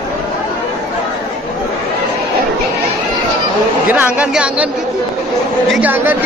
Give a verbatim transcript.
Gina, anggan, gina, anggan, gina, anggan.